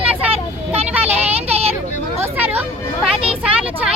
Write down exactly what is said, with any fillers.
కానీ వాళ్ళు ఏం చేయరు. వస్తారు పది సార్లు